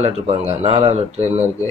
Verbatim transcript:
Letter பாருங்க, நாலாவது letter என்ன இருக்கு?